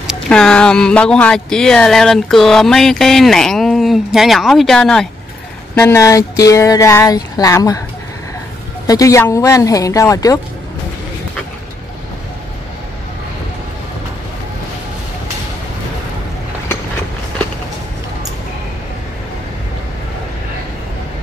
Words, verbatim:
à, ba con Hoa chỉ leo lên cưa mấy cái nạn nhỏ nhỏ phía trên thôi, nên uh, chia ra làm cho chú Dân với anh Hiền ra ngoài trước.